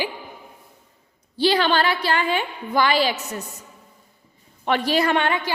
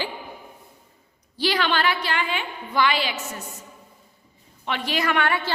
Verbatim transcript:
ये हमारा क्या है, वाई एक्सिस, और ये हमारा क्या